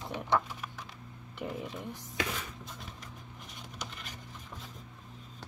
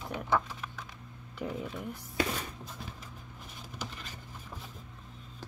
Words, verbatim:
it. There it is.